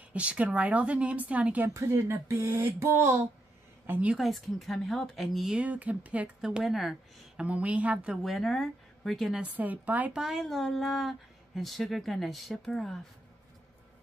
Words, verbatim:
is she's going to write all the names down again, put it in a big bowl, and you guys can come help, and you can pick the winner. And when we have the winner, we're going to say, bye-bye, Lola, and Sugar going to ship her off.